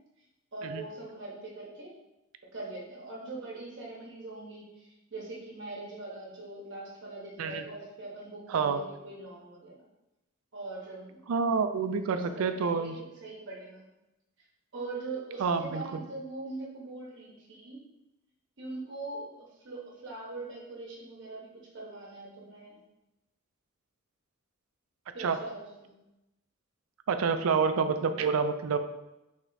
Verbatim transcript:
और वो हम्म। सब घर पे करके कर लेते हैं। और जो बड़ी सेरेमनीज होंगी, जैसे कि मैरिज वाला जो लास्ट वाला दिन हम्म। रहेगा, उस पे अपन बुक कर हाँ लेंगे कोई लॉन वगैरह। और हाँ, वो भी कर उस सकते हैं टाइप तो। पे भी सही पड़ेगा। और हाँ उसके बिल्कुल। बाद वो मेरे को बोल रही थी कि उनको फ्लावर डेकोरेशन वगैरह भी कुछ करवाना है, तो मैं अच्छा। कैसा है उसमें। अच्छा, फ्लावर का मतलब पूरा मतलब